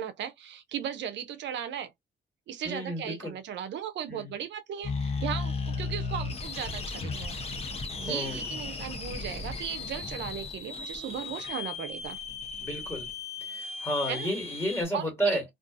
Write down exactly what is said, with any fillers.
आता है कि बस जल्दी तो चढ़ाना है, इससे हुँ, ज़्यादा हुँ, क्या ही करना बिल्कुल। है, चढ़ा दूँगा, कोई बहुत बड़ी बात नहीं है। यहाँ उसको क्योंकि उसको आउटपुट ज़्यादा अच्छा दिख रहा है। ये हुँ, लेकिन इंसान भूल जाएगा कि एक जल चढ़ाने के लिए मुझे सुबह रोज़ नहाना पड़ेगा, बिल्कुल। हाँ, है ना? ये ये ऐसा और होता ये है।